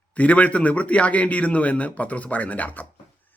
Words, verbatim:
തിരുവെഴുത്ത് നിവൃത്തിയാകേണ്ടിയിരുന്നു എന്ന് പത്രോസ് പറയുന്നതിൻ്റെ അർത്ഥം.